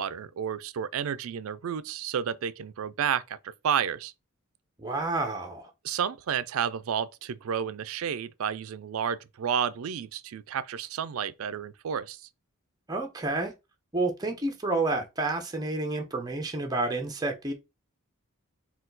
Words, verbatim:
water or store energy in their roots so that they can grow back after fires. Wow. Some plants have evolved to grow in the shade by using large, broad leaves to capture sunlight better in forests. Okay. Well, thank you for all that fascinating information about insect